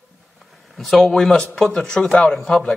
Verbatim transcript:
And so we must put the truth out in public.